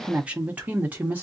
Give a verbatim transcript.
connection between the two